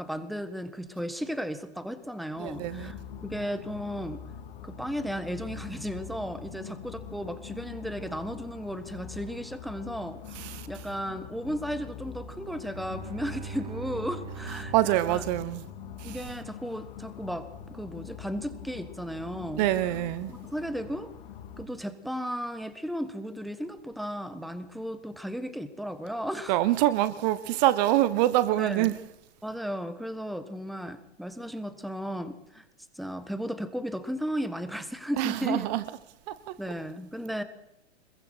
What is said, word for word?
만드는 그 저의 시기가 있었다고 했잖아요. 네네. 그게 좀 그 빵에 대한 애정이 강해지면서 이제 자꾸자꾸 막 주변인들에게 나눠주는 거를 제가 즐기기 시작하면서 약간 오븐 사이즈도 좀 더 큰 걸 제가 구매하게 되고 맞아요, 약간 맞아요. 이게 자꾸 자꾸 막 그 뭐지 반죽기 있잖아요. 네네. 사게 되고 그 또 제빵에 필요한 도구들이 생각보다 많고 또 가격이 꽤 있더라고요. 진짜 엄청 많고 비싸죠. 모으다 네. 보면은. 맞아요. 그래서 정말 말씀하신 것처럼 진짜 배보다 배꼽이 더 큰 상황이 많이 발생하긴 해요. 네. 근데